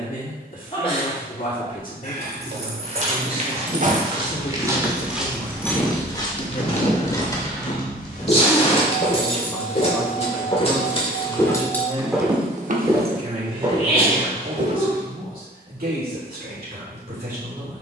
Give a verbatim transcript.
And then the free of the rifle pits. Gaze at the strange guy, the professional lover.